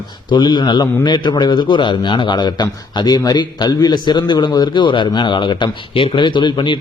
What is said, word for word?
தொழிலில் நல்ல முன்னேற்றம் அடைவதற்கு ஒரு அருமையான காலகட்டம். அதே மாதிரி கல்வியில சிறந்து விளங்குவதற்கு ஒரு அருமையான காலகட்டம். ஏற்கனவே தொழில் பண்ணி